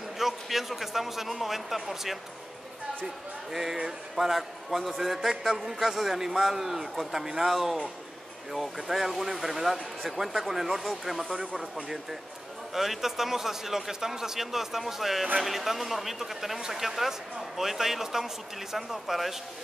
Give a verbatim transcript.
Yo pienso que estamos en un noventa por ciento. Sí, eh, para cuando se detecta algún caso de animal contaminado eh, o que trae alguna enfermedad, ¿se cuenta con el horno crematorio correspondiente? Ahorita estamos, lo que estamos haciendo, estamos eh, rehabilitando un hornito que tenemos aquí atrás. Ahorita ahí lo estamos utilizando para eso.